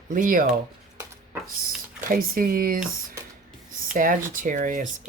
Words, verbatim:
Leo, Pisces, Sagittarius,